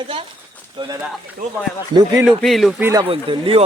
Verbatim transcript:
Luffy Luffy लुफीला बोलतो Leo